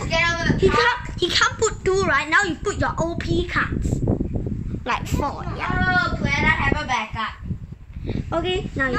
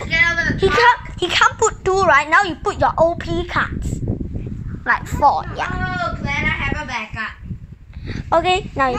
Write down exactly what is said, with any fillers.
Get over the he can't. He can't put two right now. You put your O P cards, like four. Yeah. Oh, glad I have a backup. Okay, now you.